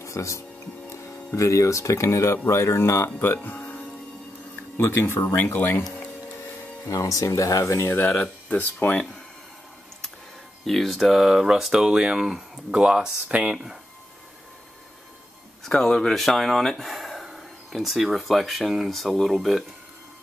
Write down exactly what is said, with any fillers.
if this video is picking it up right or not, but looking for wrinkling. I don't seem to have any of that at this point. Used uh, Rust-Oleum gloss paint. It's got a little bit of shine on it. You can see reflections a little bit